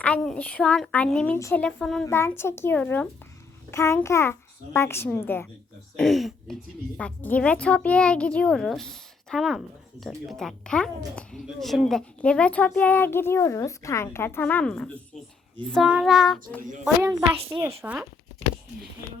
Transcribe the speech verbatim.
Anne, şu an annemin telefonundan çekiyorum. Kanka bak şimdi. Bak Livetopya'ya gidiyoruz. Tamam mı? Dur bir dakika. Şimdi Livetopya'ya giriyoruz kanka, tamam mı? Sonra oyun başlıyor şu an.